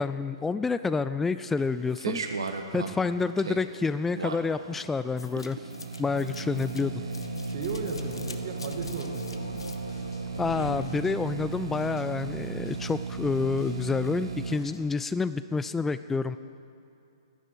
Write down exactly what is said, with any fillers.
on bire kadar mı ne yükselebiliyorsun? Pathfinder'da direkt yirmiye kadar yapmışlardı hani böyle. Bayağı güçlenebiliyordun. Şeyi oynadım. Aa, biri oynadım bayağı yani çok e, güzel oyun. İkincisinin bitmesini bekliyorum.